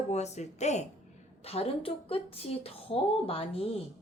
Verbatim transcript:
보았을 때 다른 쪽 끝이 더 많이